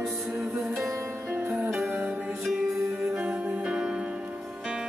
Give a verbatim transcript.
모습에 바람이 지나는